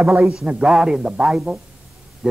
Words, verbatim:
revelation of God in the Bible.